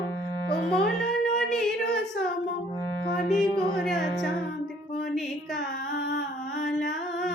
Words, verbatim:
কোমল নদীর সম ক্ষণে গোরা চাঁদ ক্ষণে কা